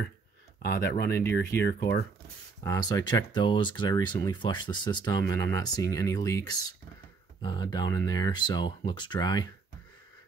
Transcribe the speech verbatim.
uh, that run into your heater core. Uh, so I checked those because I recently flushed the system and I'm not seeing any leaks uh, down in there, so looks dry.